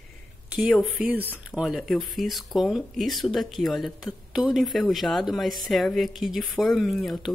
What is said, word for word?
Que eu fiz, olha, eu fiz com isso daqui, olha, tá tudo enferrujado, mas serve aqui de forminha. Eu tô